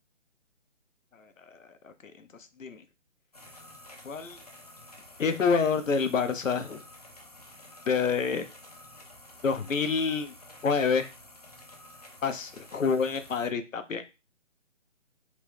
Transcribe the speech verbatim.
A ver, a ver, a ver, ok, entonces dime, ¿cuál, qué jugador del Barça de dos mil nueve as- jugó en el Madrid también?